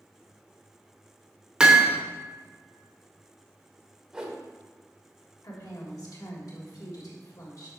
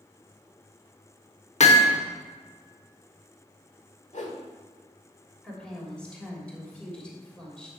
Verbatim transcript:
Her paleness turned to a fugitive flush.